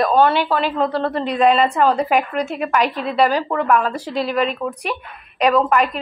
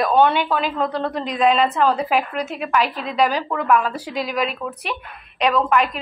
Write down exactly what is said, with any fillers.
অনেক অনেক নতুন নতুন ডিজাইন আছে আমাদের ফ্যাক্টরি থেকে পাইকারি দামে পুরো বাংলাদেশে ডেলিভারি করছি এবং পাইকারি